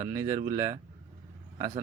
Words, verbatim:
নিজের বলে